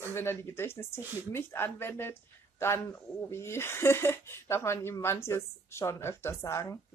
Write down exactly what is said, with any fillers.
Und wenn er die Gedächtnistechnik nicht anwendet, dann, oh wie, darf man ihm manches schon öfter sagen.